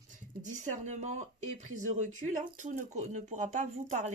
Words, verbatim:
discernement et prise de recul, hein. Tout ne, ne pourra pas vous parler.